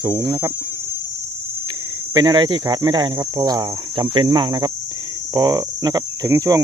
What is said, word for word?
สูงนะครับเป็นอะไรที่ขาดไม่ได้นะครับเพราะว่าจำเป็นมากนะครับพอนะครับถึงช่วง